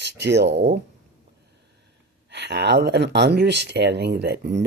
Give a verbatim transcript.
still have an understanding that